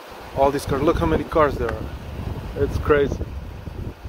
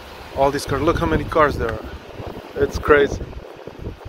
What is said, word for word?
All these cars, look how many cars there are. It's crazy.